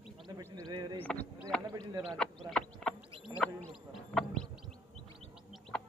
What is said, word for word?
అన్న పెట్టింది రే రే అన్న పెట్టింది రా అన్న పెట్టింది